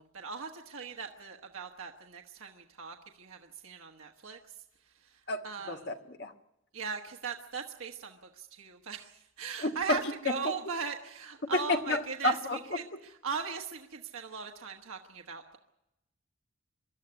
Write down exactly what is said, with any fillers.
But I'll have to tell you that the, about that the next time we talk if you haven't seen it on Netflix. Oh, um, most definitely, yeah. Yeah, because that's that's based on books too. But I have to go. But oh my goodness, we could obviously we could spend a lot of time talking about